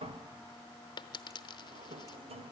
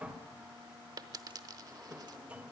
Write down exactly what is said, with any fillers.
(no speech)